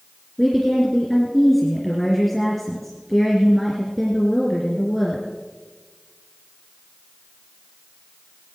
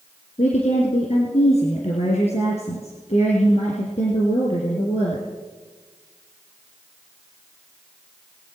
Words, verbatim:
We began to be uneasy at Derozier's absence, fearing he might have been bewildered in the wood.